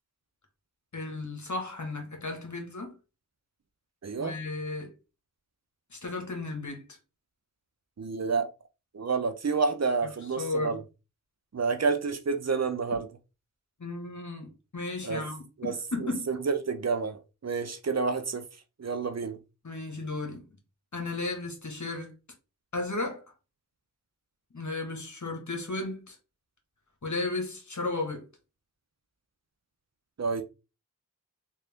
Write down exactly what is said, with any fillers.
الصح انك اكلت بيتزا ايوه. واشتغلت من البيت. لا، غلط، في واحدة يا في النص خسارة. غلط. ما اكلتش بيتزا انا النهارده. مم، ماشي يا عم. بس بس بس نزلت الجامعة. ماشي كده، واحد صفر، يلا بينا. ماشي دوري. انا لابس تيشيرت ازرق، لابس شورت اسود، ولابس شراب ابيض. طيب،